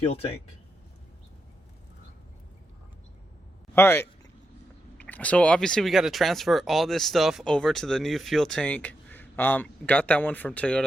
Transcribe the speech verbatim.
fuel tank. All right, so obviously we got to transfer all this stuff over to the new fuel tank. Um, got that one from Toyota.